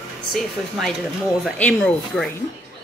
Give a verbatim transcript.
See if we've made it a more of an emerald green.